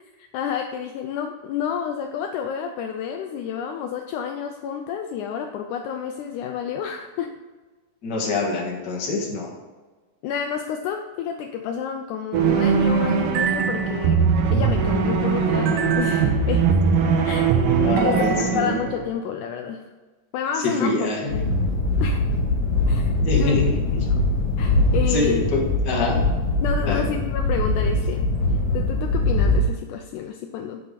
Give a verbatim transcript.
Ajá, que dije, no, no, o sea, ¿cómo te voy a perder si llevábamos ocho años juntas y ahora por cuatro meses ya valió? No se hablan entonces, no. Nada, nos costó, fíjate que pasaron como un año, año y medio, porque ella me cambió por otra, entonces estuve Ay, separada sí. mucho tiempo, la verdad. Fue más Sí fui enojo a... que... Sí, Y... pu- ajá. No, no, no, sí te Ah, iba a preguntar este. ¿Tú, tú, tú qué opinas de esa situación? Así cuando